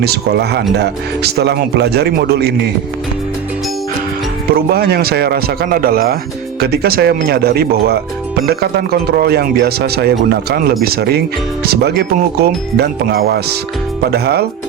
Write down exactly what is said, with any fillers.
di sekolah Anda setelah mempelajari modul ini. Perubahan yang saya rasakan adalah ketika saya menyadari bahwa pendekatan kontrol yang biasa saya gunakan lebih sering sebagai penghukum dan pengawas. Padahal